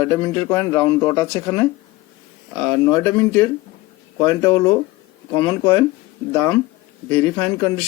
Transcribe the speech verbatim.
নয়টা মিনিটের coin round dot আছে এখানে। আর নয়টা মিনিটের কয়েনটা হলো কমন কয়েন, দাম ভেরি ফাইন কন্ডিশন।